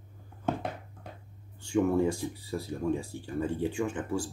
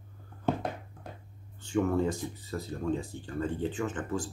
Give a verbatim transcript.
sur mon élastique. Ça, c'est la mon élastique. Hein. Ma ligature, je la pose